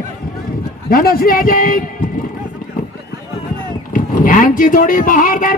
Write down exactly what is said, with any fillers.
धनश्री अजय यांची जोडी बहारदार